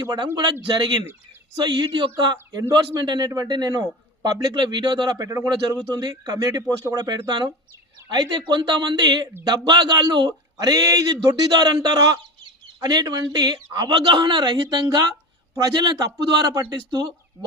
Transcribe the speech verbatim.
ఇవ్వడం కూడా జరిగింది. సో వీటి యొక్క ఎండోర్స్మెంట్ అనేటువంటి నేను పబ్లిక్లో వీడియో ద్వారా పెట్టడం కూడా జరుగుతుంది, కమ్యూనిటీ పోస్ట్లో కూడా పెడతాను. అయితే కొంతమంది డబ్బాగాళ్ళు అరే ఇది దొడ్డిదారు అంటారా అనేటువంటి అవగాహన రహితంగా ప్రజలను తప్పు ద్వారా పట్టిస్తూ